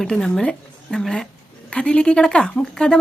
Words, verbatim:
എന്നിട്ട് നമ്മൾ നമ്മളെ കഥയിലേക്ക് കിടക്കാം. നമുക്ക് കഥ